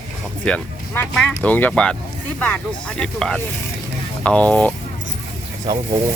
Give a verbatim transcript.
ผักเสียนมากมาถุงยักษ์บาทสิบบาทลูกสิบบาทเอาสองถุง